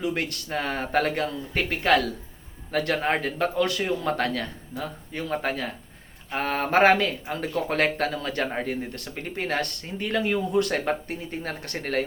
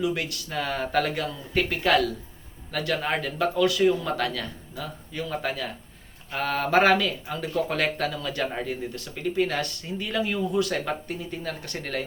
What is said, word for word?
plumage na talagang typical na John Arden, but also yung mata niya, no? Yung mata niya. Uh, marami ang nagko-kolekta ng mga John Arden dito sa Pilipinas. Hindi lang yung husay, but tinitingnan kasi nila yung